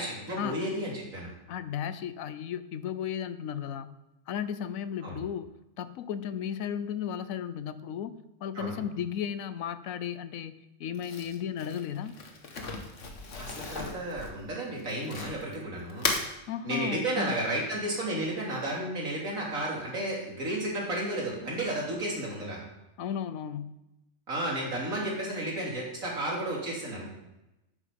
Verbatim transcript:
ఇవ్వబోయేది అని చెప్పాను. ఆ డాష్ ఆహ్, ఇ ఇవ్వబోయేది అంటున్నారు కదా! అలాంటి సమయంలో ఇప్పుడు అవును. తప్పు కొంచెం మీ సైడ్ ఉంటుంది, వాళ్ళ సైడ్ ఉంటుంది. అప్పుడు వాళ్ళు కనీసం అవును. దిగి అయినా మాట్లాడి అంటే ఏమైంది? ఏంటి? అని అడగలేదా? అసలక్కడంతా ఉండదండి టైము ఎవరికీ కూడాను. ఆహా! నేనెళ్ళిపోయాను ఓకే. అలాగా రైట్ టర్న్ తీసుకొని నేనెళ్ళిపోయాను. నా దారిలో నేనెళ్ళిపోయాను. నా కారు అంటే గ్రీన్ సిగ్నల్ పడిందో లేదో బండి కదా! దూకేసింది ముందల. అవునవునవును. ఆ! నేను ధన్మని చెప్పేసని ఎళ్ళిపోయాను. జస్ట్ ఆ కారు కూడా వచ్చేసాను.